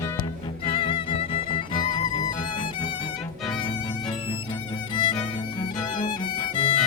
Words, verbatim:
(no speech)